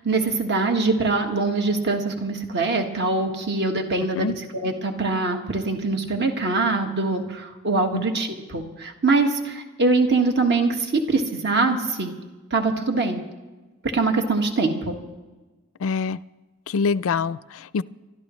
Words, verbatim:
necessidade de ir pra longas distâncias com bicicleta ou que eu dependa da Uhum. bicicleta pra, por exemplo, ir no supermercado ou algo do tipo. Mas eu entendo também que se precisasse, estava tudo bem, porque é uma questão de tempo. É, que legal. E